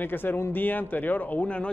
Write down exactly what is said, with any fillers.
Tiene que ser un día anterior o una noche